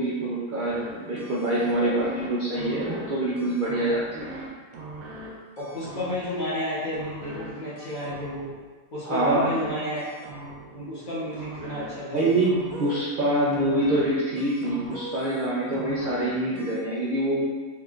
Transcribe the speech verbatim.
बिल्कुल अ, बिल्कुल भाई तुम्हारी बात बिल्कुल सही है, वो तो बिल्कुल बढ़िया जाती है। और पुष्पा में जो गाने आए थे अभी देखो कितने अच्छे गाने थे वो। पुष्पा वन हाँ में जो गाने आए उन- उसका म्यूजिक कितना अच्छा था। भाई, पुष्पा मूवी तो हिट थी थी, पुष्पा के गाने तो भाई सारे ही हिट गए हैं, क्योंकि वो